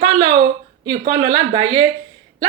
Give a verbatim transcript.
kan lọ o nǹkan lọ lágbàáyé